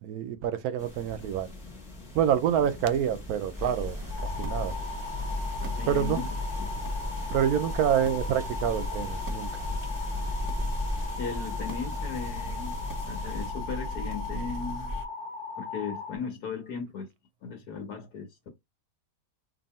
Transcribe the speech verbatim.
y, y parecía que no tenía rival. Bueno, alguna vez caías, pero claro, casi nada. Pero no, Sí. pero yo nunca he practicado el tenis, nunca. El tenis se ve, o sea, se ve súper exigente porque es, bueno, es todo el tiempo, es parecido al básquet, es